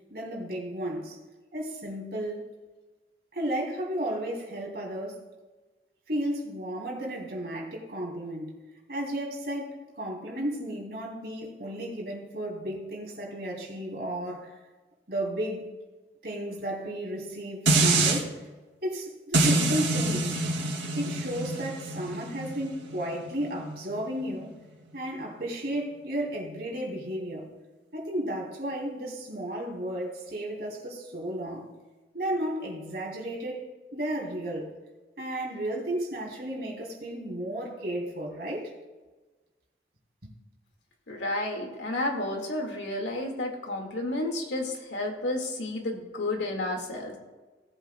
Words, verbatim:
than the big ones. Is simple. I like how you always help others. Feels warmer than a dramatic compliment. As you have said, compliments need not be only given for big things that we achieve or the big things that we receive from others. It's the simple things. It shows that someone has been quietly observing you and appreciate your everyday behavior. I think that's why the small words stay with us for so long. They are not exaggerated, they are real. And real things naturally make us feel more cared for, right? Right, and I've also realized that compliments just help us see the good in ourselves.